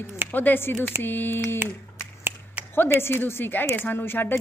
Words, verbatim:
हो देसी दूसी हो देसी दूसी कह के सानू छड्ड